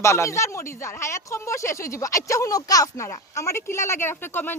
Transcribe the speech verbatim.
বালা মরিজার মরিজার হায়াত কম শেষ হয়ে যাব। আচ্ছা হুনো কা আপনারা আমারে কিলা লাগে আপনি কমেন্ট